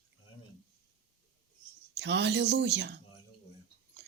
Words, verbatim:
Амінь. Алілуя.